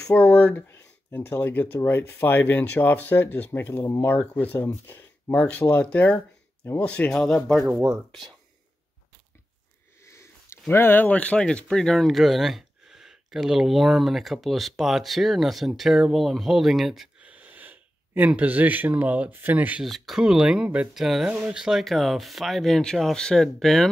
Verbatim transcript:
forward until I get the right five inch offset. Just make a little mark with a mark slot there, and we'll see how that bugger works. Well, that looks like it's pretty darn good. Eh? Got a little warm in a couple of spots here, nothing terrible. I'm holding it in position while it finishes cooling, but uh, that looks like a five inch offset bend.